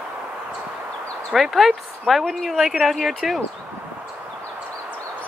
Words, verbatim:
Right, Pipes? Why wouldn't you like it out here too?